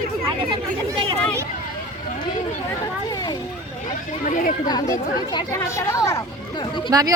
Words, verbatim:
ভাবি